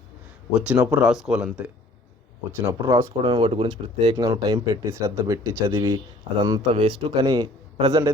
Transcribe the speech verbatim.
వచ్చినప్పుడు రాసుకోవాలంతే. వచ్చినప్పుడు రాసుకోవడం, వాటి గురించి ప్రత్యేకంగా టైం పెట్టి శ్రద్ధ పెట్టి చదివి అదంతా వేస్ట్. కానీ ప్రజెంట్